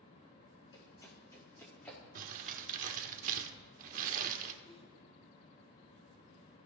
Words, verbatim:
(no speech)